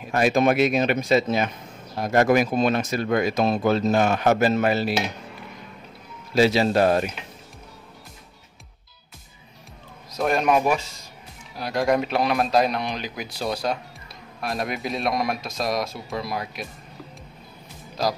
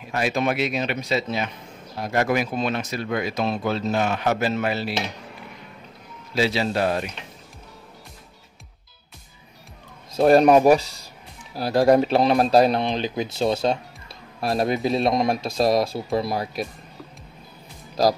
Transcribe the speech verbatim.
uh, itong magiging rim set nya, uh, gagawin ko munang silver itong gold na hub and mile ni Legendary. So ayan mga boss, uh, gagamit lang naman tayo ng liquid sosa. uh, nabibili lang naman to sa supermarket.